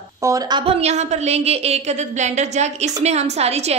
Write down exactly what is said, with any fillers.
और अब हम यहाँ पर लेंगे एक अदद ब्लेंडर जग, इसमें हम सारी